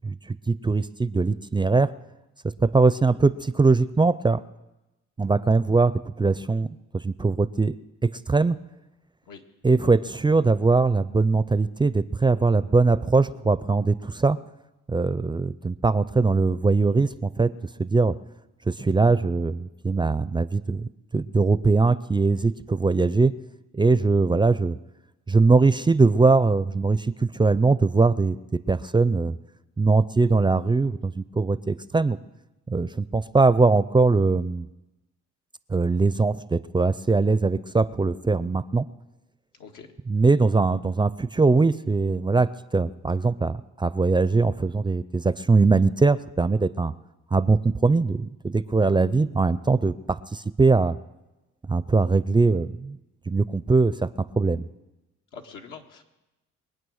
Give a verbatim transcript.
du, du guide touristique, de l'itinéraire, ça se prépare aussi un peu psychologiquement, car on va quand même voir des populations dans une pauvreté extrême. Oui. Et il faut être sûr d'avoir la bonne mentalité, d'être prêt à avoir la bonne approche pour appréhender tout ça, euh, de ne pas rentrer dans le voyeurisme, en fait, de se dire je suis là, je vis ma, ma vie d'Européen qui est aisé, qui peut voyager, et je, voilà, je, je m'enrichis de voir, je m'enrichis culturellement de voir des, des personnes mendier dans la rue ou dans une pauvreté extrême. Donc, euh, je ne pense pas avoir encore le, euh, l'aisance d'être assez à l'aise avec ça pour le faire maintenant. Okay. Mais dans un, dans un futur, oui, c'est, voilà, quitte par exemple à, à voyager en faisant des, des actions humanitaires, ça permet d'être un, un bon compromis, de, de découvrir la vie, en même temps de participer à, à un peu à régler euh, du mieux qu'on peut certains problèmes. Absolument.